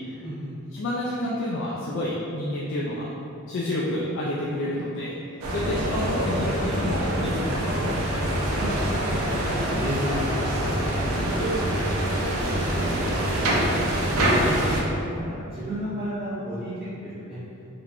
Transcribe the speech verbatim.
うんうん。暇な時間っていうのはすごい人間っていうのは集中力上げてくれるので、そういった時間を取ってみるっていうのもいいかなと思います。ありがとうございます。なんか自分の体をボディチェックというかね、